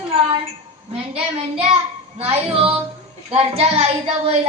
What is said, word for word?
मेंढ्या मेंढ्या नाही हो, घरच्या गाईचा बैल